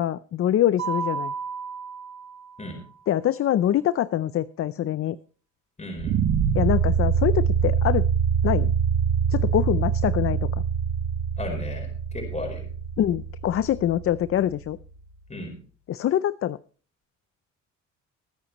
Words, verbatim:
乗り降りするじゃない。うん。で、私は乗りたかったの、絶対それに。うん。いや、なんかさ、そういう時ってある、ないちょっとごふん待ちたくないとか。あるね。結構あるよ。うん、結構走って乗っちゃう時あるでしょ。うん。で、それだったの。